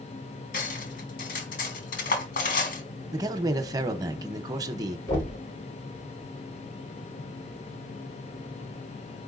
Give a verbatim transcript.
Look how it made a Faro Bank in the course of the